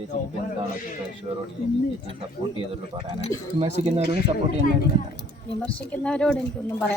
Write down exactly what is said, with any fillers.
എന്താണ് സപ്പോർട്ട് ചെയ്തിട്ടുള്ള പറയാനായിട്ട് വിമർശിക്കുന്നവരോട് സപ്പോർട്ട് ചെയ്യുന്നവരോട് വിമർശിക്കുന്നവരോട് എനിക്കൊന്നും പറയാം.